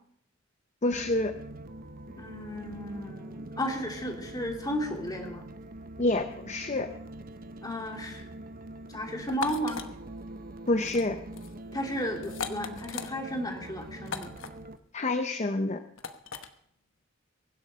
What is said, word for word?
不是。嗯，啊，是是是仓鼠一类的吗？也不是。呃，是杂食是猫吗？不是。它是卵，它是胎生的还是卵生的？胎生的。